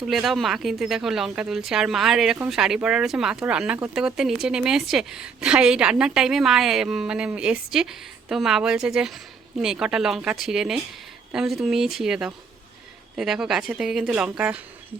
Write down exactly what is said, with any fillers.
তুলে দাও। মা কিন্তু দেখো লঙ্কা তুলছে, আর মার এরকম শাড়ি পরা রয়েছে। মা তো রান্না করতে করতে নিচে নেমে এসছে, তাই এই রান্নার টাইমে মা মানে এসছে, তো মা বলছে যে নে কটা লঙ্কা ছিঁড়ে নে, তাই বলছি তুমিই ছিঁড়ে দাও। তো দেখো গাছে থেকে কিন্তু লঙ্কা